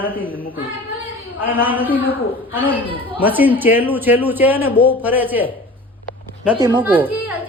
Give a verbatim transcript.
નથી મૂકવું અને ના નથી મૂકવું અને મશીન છેલ્લું છેલ્લું છે અને બહુ ફરે છે, નથી મૂકવું.